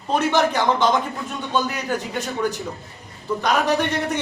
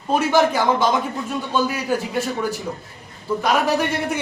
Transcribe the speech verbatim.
পরিবারকে, আমার বাবাকে পর্যন্ত কল দিয়ে এটা জিজ্ঞাসা করেছিল। তো তারা তাদের জায়গা থেকে